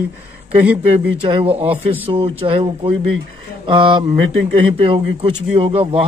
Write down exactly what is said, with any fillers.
कहीं पे भी, चाहे वो ऑफिस हो, चाहे वो कोई भी आ, मीटिंग कहीं पे होगी, कुछ भी होगा, वहां